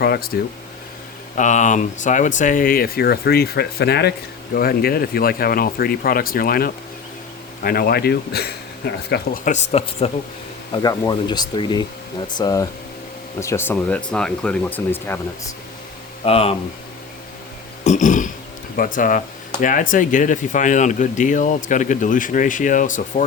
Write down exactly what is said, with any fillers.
products do. Um, so I would say if you're a three D fanatic, go ahead and get it if you like having all three D products in your lineup. I know I do. I've got a lot of stuff though. I've got more than just three D. That's uh, that's just some of it. It's not including what's in these cabinets. Um, but uh, yeah, I'd say get it if you find it on a good deal. It's got a good dilution ratio, so four